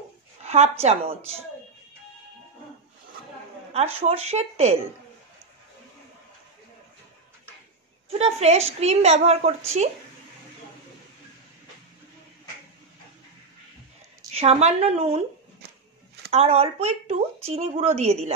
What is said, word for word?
Half চামচ, আর সর্ষের তেল, কিছুটা ফ্রেশ ক্রিম ব্যবহার করছি, সামান্য নুন আর অল্প একটু চিনি গুঁড়ো দিয়ে দিলাম।